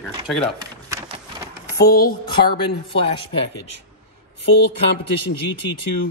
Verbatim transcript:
Here, check it out. Full carbon flash package. Full competition G T two